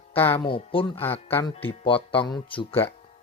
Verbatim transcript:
kamu pun akan dipotong juga.